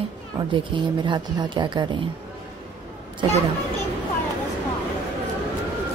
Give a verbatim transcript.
और देखें ये मेरे हाथ ला क्या कर रहे हैं। Check it out.